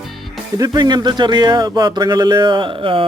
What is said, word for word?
ഇതിപ്പോൾ ഇങ്ങനത്തെ ചെറിയ പാത്രങ്ങളിൽ